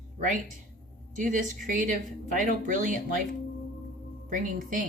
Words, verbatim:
write, do this creative, vital, brilliant, life-bringing thing.